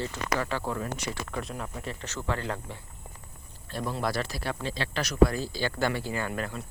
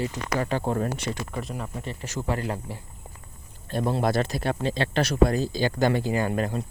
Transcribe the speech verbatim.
এই টুটকাটা করবেন সেই টুটকার জন্য আপনাকে একটা সুপারি লাগবে এবং বাজার থেকে আপনি একটা সুপারি এক দামে কিনে আনবেন। এখন